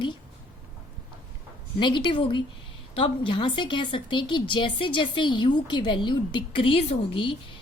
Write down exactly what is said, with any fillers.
Negative होगी। तो अब यहां से कह सकते हैं कि जैसे जैसे u की वैल्यू डिक्रीज होगी